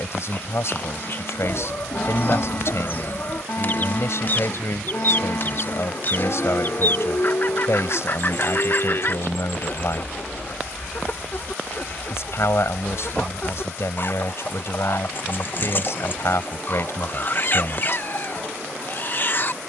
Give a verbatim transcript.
It is impossible to trace in Mesopotamia the initiatory stages of prehistoric culture based on the agricultural mode of life. Its power and wisdom as the demiurge were derived from the fierce and powerful Great Mother, Tiamat.